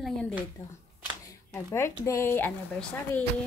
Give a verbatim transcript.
lang yan dito. My birthday, anniversary.